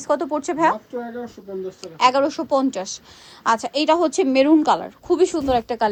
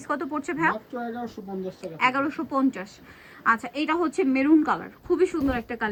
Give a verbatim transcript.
কত পড়ছে ভাই? মাত্র এগারোশো পঞ্চাশ টাকা। এগারোশো পঞ্চাশ। আচ্ছা এটা হচ্ছে মেরুন কালার, খুবই সুন্দর একটা কালার।